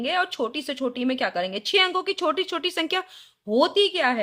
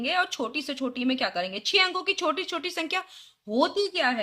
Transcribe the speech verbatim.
और छोटी से छोटी में क्या करेंगे। छह अंकों की छोटी छोटी संख्या होती क्या है